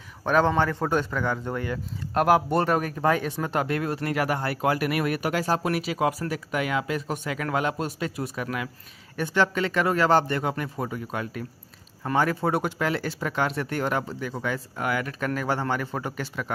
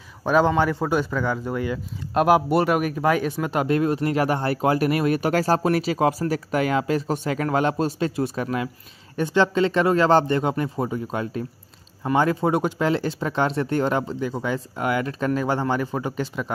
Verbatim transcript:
और अब हमारी फ़ोटो इस प्रकार से हुई है। अब आप बोल रहे होगे कि भाई इसमें तो अभी भी उतनी ज़्यादा हाई क्वालिटी नहीं हुई है। तो गाइस आपको नीचे एक ऑप्शन दिखता है यहाँ पे, इसको सेकंड वाला, आपको उस पर चूज़ करना है। इस पर आप क्लिक करोगे, अब आप देखो अपनी फ़ोटो की क्वालिटी। हमारी फ़ोटो कुछ पहले इस प्रकार से थी और अब देखो गाइस एडिट करने के बाद हमारी फ़ोटो किस प्रकार